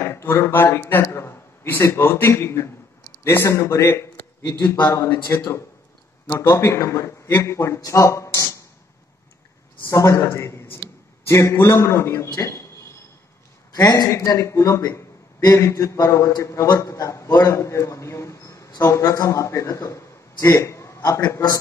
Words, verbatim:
ધોરણ બાર વિજ્ઞાન પ્રવાહ વિષય ભૌતિક વિજ્ઞાન લેસન નંબર એક વિદ્યુત ભારો અને ક્ષેત્રો નો ટોપિક નંબર એક પોઈન્ટ છ સમજવા જઈ રહ્યા છીએ, જે કુલમ્બનો નિયમ છે. ફ્રેન્ચ વૈજ્ઞાનિક કુલમ્બે બે વિદ્યુત ભારો વચ્ચે પ્રવર્તતા બળ અંગેનો નિયમ સૌ પ્રથમ આપેલ હતો, જે આપણે પ્રશ્ન